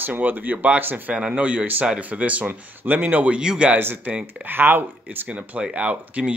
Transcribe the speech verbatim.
World, if you're a boxing fan, I know you're excited for this one. Let me know what you guys think, how it's going to play out. Give me